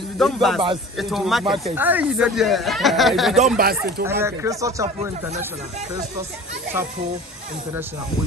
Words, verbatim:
You don't bust into market. market. Ah, you know yeah. You don't bust into market. Crystal Chapel International. Crystal Chapel International.